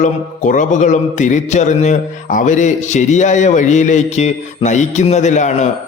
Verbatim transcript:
കുറവുകളും തിരിച്ചറിഞ്ഞ് അവരെ ശരിയായ വഴിയിലേക്ക് നയിക്കുന്നതിലാണ്